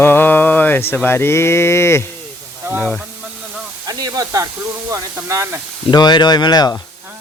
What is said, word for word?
โอ้ยสบายดีมันมันอันนี้ว่าตัดคุณลุงว่าในตำนานน่ะโดยโดยมาแล้ว